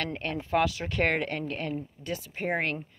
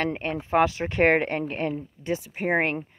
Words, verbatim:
and, and foster care and, and disappearing